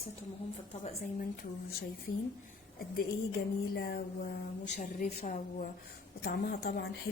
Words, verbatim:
قصتهم في الطبق زي ما انتم شايفين قد ايه جميلة ومشرفة وطعمها طبعا حلو.